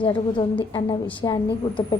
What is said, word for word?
జరుగుతుంది అన్న విషయాన్ని గుర్తుపెట్టు.